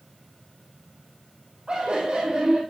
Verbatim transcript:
(no speech)